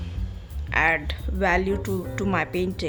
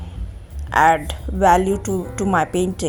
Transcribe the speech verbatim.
add value to, to my painting.